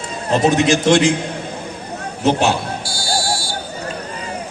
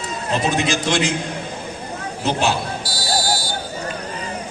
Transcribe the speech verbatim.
অপরদিকে তৈরি গোপাল